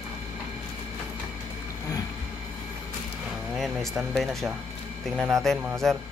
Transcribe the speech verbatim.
Ngayon may standby na siya. Tingnan natin mga sir.